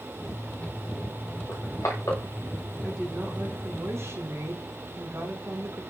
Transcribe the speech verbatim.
I did not like the noise she made and got up on the guitar.